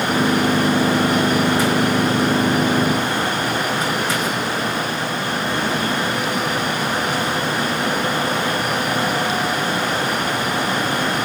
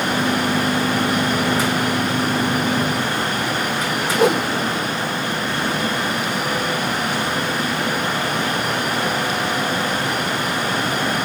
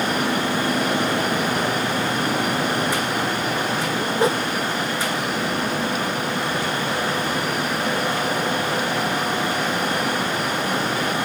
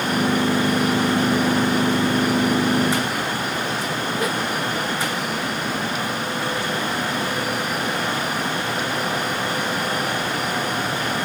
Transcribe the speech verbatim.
(no speech)